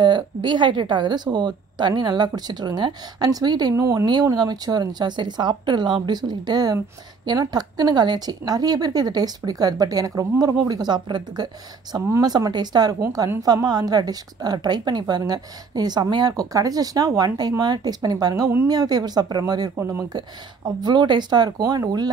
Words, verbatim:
Dehydrate ஆகுது. So தண்ணி நல்லா குடிச்சிட்ருங்க. அண்ட் ஸ்வீட் இன்னும் ஒன்றே ஒன்று தான் மிச்சம் இருந்துச்சா, சரி சாப்பிட்டுடலாம் அப்படி சொல்லிட்டு, ஏன்னா டக்குன்னு காலியாச்சு. நிறைய பேருக்கு இது டேஸ்ட் பிடிக்காது, பட் எனக்கு ரொம்ப ரொம்ப பிடிக்கும் சாப்பிட்றதுக்கு. செம்ம செம்ம டேஸ்ட்டாக இருக்கும். கன்ஃபார்மாக ஆந்திரா டிஷ் ட்ரை பண்ணி பாருங்கள், இது செம்மையாக இருக்கும். கிடச்சிச்சின்னா ஒன் டைமாக டேஸ்ட் பண்ணி பாருங்கள், உண்மையாகவே பேப்பர் சாப்பிட்ற மாதிரி இருக்கும் நமக்கு, அவ்வளோ டேஸ்ட்டாக இருக்கும். அண்ட் உள்ள